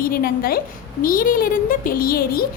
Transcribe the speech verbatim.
உயிரினங்கள் நீரிலிருந்து வெளியேறி